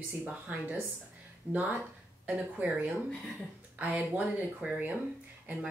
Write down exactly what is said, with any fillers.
you see behind us, not an aquarium. I had wanted an aquarium, and my